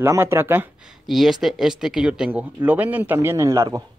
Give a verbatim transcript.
la matraca y este, este que yo tengo. Lo venden también en largo.